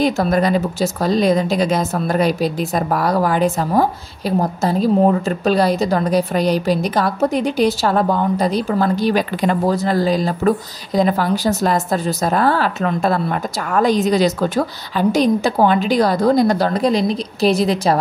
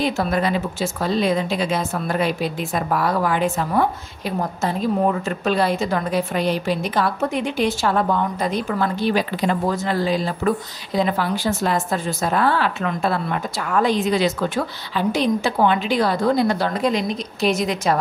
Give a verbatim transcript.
తొందరగానే బుక్ చేసుకోవాలి, లేదంటే ఇంకా గ్యాస్ తొందరగా అయిపోయింది. సార్ బాగా వాడేసాము. ఇక మొత్తానికి మూడు ట్రిప్పులుగా అయితే దొండకాయ ఫ్రై అయిపోయింది. కాకపోతే ఇది టేస్ట్ చాలా బాగుంటుంది. ఇప్పుడు మనకి ఎక్కడికైనా భోజనాలు వెళ్ళినప్పుడు ఏదైనా ఫంక్షన్స్లో వేస్తారు చూసారా, అట్లా ఉంటుంది అనమాట. చాలా ఈజీగా చేసుకోవచ్చు. అంటే ఇంత క్వాంటిటీ కాదు. నిన్న దొండకాయలు ఎన్ని కేజీ తెచ్చావా?